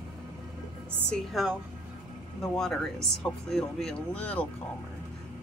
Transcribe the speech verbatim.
see how the water is. Hopefully it'll be a little calmer.